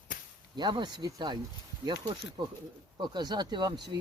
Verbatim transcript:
Я вас вітаю. Я хочу показати вам свій